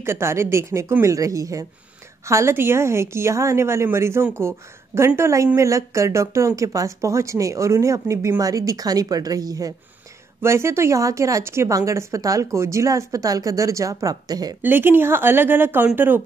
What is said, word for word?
कतारें देखने को मिल रही है। हालत यह है कि यहाँ आने वाले मरीजों को घंटों लाइन में लगकर डॉक्टरों के पास पहुंचने और उन्हें अपनी बीमारी दिखानी पड़ रही है। वैसे तो यहाँ के राजकीय बांगड़ अस्पताल को जिला अस्पताल का दर्जा प्राप्त है, लेकिन यहाँ अलग अलग काउंटरों